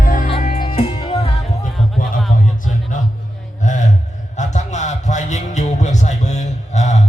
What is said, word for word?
ว่าเอาอย่างนั้นเนาะเออทั้งมาฝ่ายยิงอยู่เบื้องใส่มืออ่า